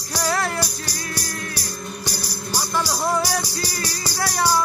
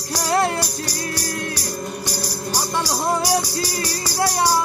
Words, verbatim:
খেয়েছি মাতাল হয়েছি রে।